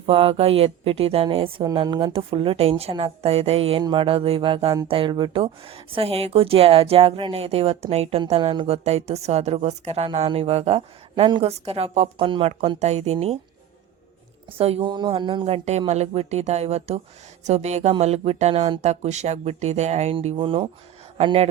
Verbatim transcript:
ಇವಾಗ ಎದ್ಬಿಟ್ಟಿದ್ದಾನೆ. ಸೊ ನನಗಂತೂ full tension ಆಗ್ತಾ ಇದೆ, ಏನು ಮಾಡೋದು ಇವಾಗ ಅಂತ ಹೇಳ್ಬಿಟ್ಟು. ಸೊ ಹೇಗೂ ಜಾಗರಣೆ ಇದೆ ಇವತ್ತು ನೈಟ್ ಅಂತ ನನಗೆ ಗೊತ್ತಾಯಿತು. ಸೊ ಅದ್ರಗೋಸ್ಕರ ನಾನು ಇವಾಗ ನನಗೋಸ್ಕರ ಪಾಪ್ಕಾರ್ನ್ ಮಾಡ್ಕೊತಾ ಇದ್ದೀನಿ. ಸೊ ಇವನು ಹನ್ನೊಂದು ಗಂಟೆ ಮಲಗಿಬಿಟ್ಟಿದ್ದ ಇವತ್ತು. ಸೊ ಬೇಗ ಮಲಗಿಬಿಟ್ಟಾನ ಅಂತ ಖುಷಿ ಆಗಿಬಿಟ್ಟಿದೆ. ಆ್ಯಂಡ್ ಇವನು ಹನ್ನೆರಡು